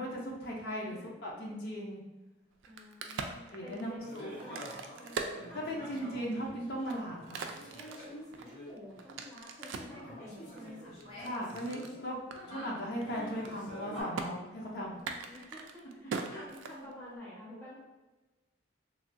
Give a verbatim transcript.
ว่าจะซุปไทยๆหรือซุปแบบจีนๆเดี๋ยวแนะนำซุปถ้าเป็นจีนๆชอบกินต้มมะระค่ะวันนี้ก็ช่วงหลังก็ให้แฟนช่วยทำเพราะว่าสาวน้องให้เขาทำทำประมาณไหนคะคุณแม่